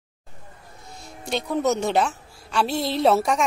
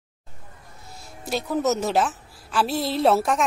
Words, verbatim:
দেখুন বন্ধুরা, আমি এই লঙ্কা